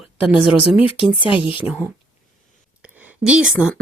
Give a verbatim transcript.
та не зрозумів кінця їхнього. Дійсно,